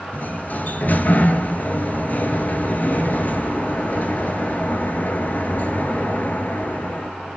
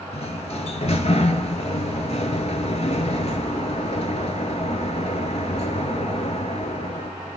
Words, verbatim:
(no speech)